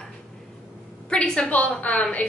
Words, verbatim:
Pretty simple. Um, if